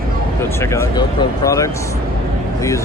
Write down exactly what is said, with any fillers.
Go check out GoPro products. These